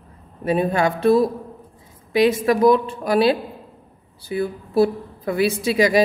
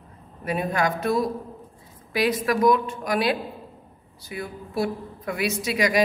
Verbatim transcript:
Then you have to paste the boat on it. So you put Fevistick again